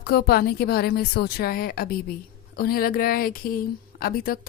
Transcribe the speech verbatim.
को पाने के बारे में सोच रहा है अभी भी। उन्हें लग रहा है कि अभी तक